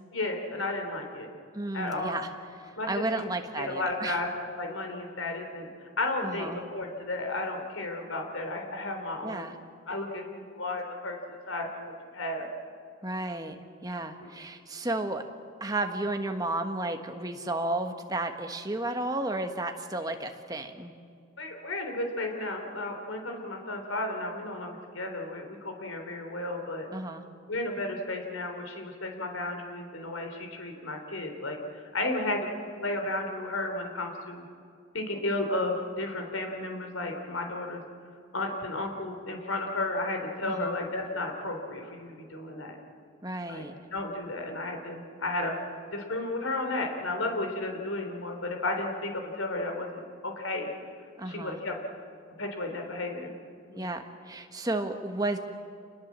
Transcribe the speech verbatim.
Yeah, and I didn't like it at Mm, yeah. all. My I sister wouldn't used like to date that a lot of either. guys with, like, money and status, and I don't date Uh-huh. according to that, I don't care about that, I I have my Yeah. own I look at who you are as a person aside from what you have. Right, yeah. So, have you and your mom, like, resolved that issue at all, or is that still, like, a thing? We're we're in a good space now. Now, when it comes to my son's father, now we no longer together, we we co-parent very well, but Uh-huh. we're in a better space now where she respects my boundaries and the way she treats my kids, like, I even had to lay a boundary with her when it comes to speaking ill of different family members, like my daughter's aunts and uncles in front of her, I had to tell her, Uh-huh. like, "That's not appropriate for you to be doing that. Like, Right. don't do that," and I had to I had a disagreement with her on that. Now, luckily, she doesn't do it anymore, but if I didn't speak up and tell her that wasn't okay, she Uh-huh. would've kept perpetuating that behavior. Yeah. So, was